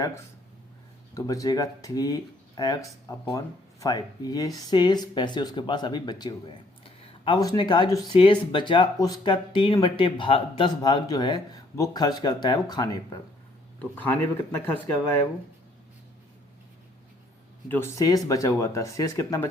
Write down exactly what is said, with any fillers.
X तो बचेगा three x upon five. ये शेष पैसे उसके पास अभी बचे हुए हैं। अब उसने कहा जो शेष बचा उसका तीन बटे भाग दस भाग जो है वो खर्च करता है वो खाने पर। तो खाने पर कितना खर्च कर रहा है वो, जो शेष बचा हुआ था, शेष कितना बचा